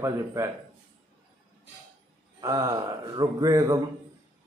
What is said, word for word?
చెప్పారు. ఋగ్వేదం